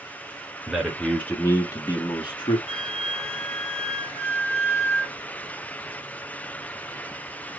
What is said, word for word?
That appears to me to be most true.